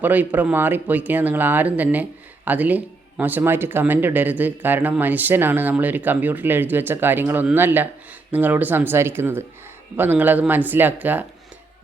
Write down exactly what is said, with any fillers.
അപ്പുറം ഇപ്പുറം മാറിപ്പോയിക്കഴിഞ്ഞാൽ നിങ്ങൾ ആരും തന്നെ അതിൽ മോശമായിട്ട് കമൻ്റ് ഇടരുത്. കാരണം മനുഷ്യനാണ്, നമ്മളൊരു കമ്പ്യൂട്ടറിൽ എഴുതി വെച്ച കാര്യങ്ങളൊന്നുമല്ല നിങ്ങളോട് സംസാരിക്കുന്നത്. അപ്പോൾ നിങ്ങളത് മനസ്സിലാക്കുക.